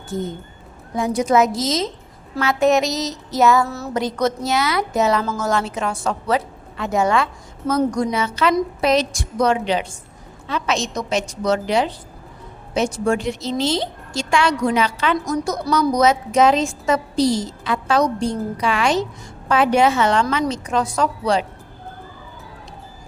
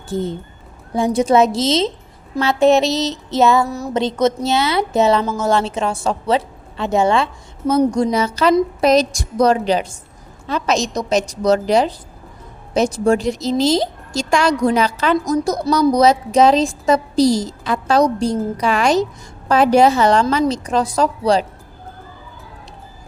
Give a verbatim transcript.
Oke, lanjut lagi. Materi yang berikutnya dalam mengolah Microsoft Word adalah menggunakan page borders. Apa itu page borders? Page border ini kita gunakan untuk membuat garis tepi atau bingkai pada halaman Microsoft Word.